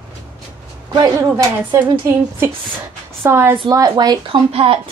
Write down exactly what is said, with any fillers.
Great little van, seventeen six size, lightweight, compact.